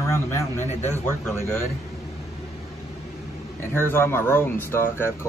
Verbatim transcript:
around the mountain, and it does work really good. And here's all my rolling stock I've collected.